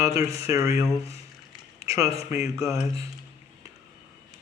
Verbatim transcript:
Other cereals. Trust me, you guys.